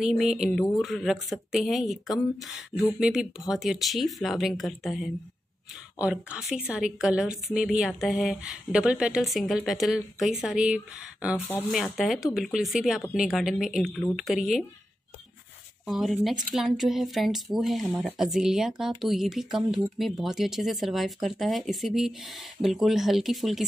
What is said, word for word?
में इंडोर रख सकते हैं। ये कम धूप में भी बहुत ही अच्छी फ्लावरिंग करता है और काफ़ी सारे कलर्स में भी आता है। डबल पेटल, सिंगल पेटल, कई सारे फॉर्म में आता है, तो बिल्कुल इसे भी आप अपने गार्डन में इंक्लूड करिए। और नेक्स्ट प्लांट जो है फ्रेंड्स वो है हमारा अज़ेलिया का। तो ये भी कम धूप में बहुत ही अच्छे से सर्वाइव करता है। इसे भी बिल्कुल हल्की फुल्की